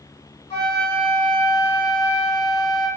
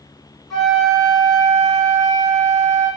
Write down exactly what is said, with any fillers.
(no speech)